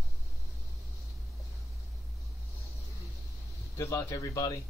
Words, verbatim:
Good luck, everybody.